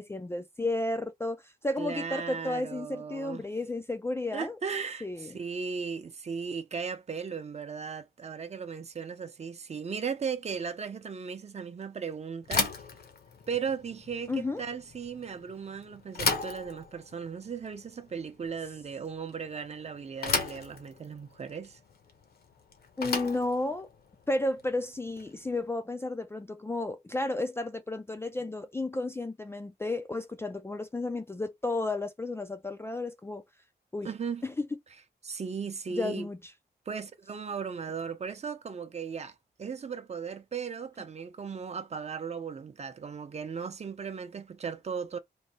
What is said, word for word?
siendo es cierto, o sea, como quitarte toda esa Claro. incertidumbre y esa inseguridad, sí. Sí, sí, cae a pelo, en verdad. Ahora que lo mencionas así, sí. Mírate que la otra vez yo también me hice esa misma pregunta, pero dije, ¿qué Ujú. tal si me abruman los pensamientos de las demás personas? No sé si has visto esa película donde un hombre gana la habilidad de leer las mentes de las mujeres. No, pero, pero sí, sí me puedo pensar de pronto como, claro, estar de pronto leyendo inconscientemente o escuchando como los pensamientos de todas las personas a tu alrededor es como, uy, Ujú. Sí, ya es sí, mucho. puede ser como abrumador. Por eso como que ya, ese superpoder, pero también como apagarlo a voluntad, como que no simplemente escuchar todo, todo.